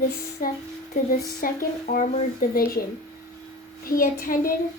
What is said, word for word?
the, se- to the second Armored Division. He attended